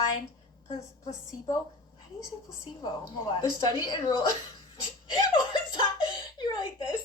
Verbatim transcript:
find placebo. How do you say placebo? Hold on. The study enrolled. What's that? You were like this.